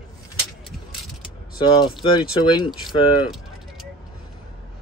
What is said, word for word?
So thirty-two inch for